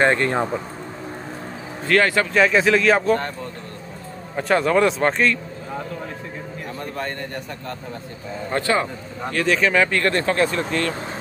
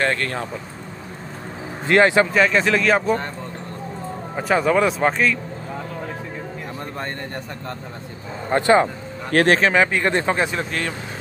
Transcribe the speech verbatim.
है कि यहाँ पर जी भाई साहब चाय कैसी लगी आपको? अच्छा ज़बरदस्त वाकई अहमद भाई ने जैसा कहा था वैसे। अच्छा ये देखें मैं पी कर देखता हूँ कैसी लगती है।